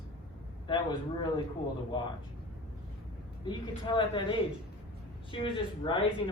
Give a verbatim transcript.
That was really cool to watch. But you could tell at that age, she was just rising